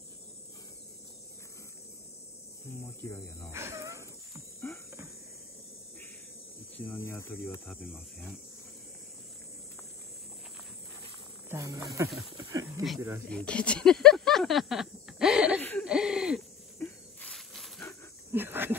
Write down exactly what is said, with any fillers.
ほんま嫌いやな。うちの鶏は食べません。残念。ケチらしい。ケチ。